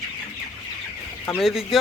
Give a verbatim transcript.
আমি এই দিক দিয়ে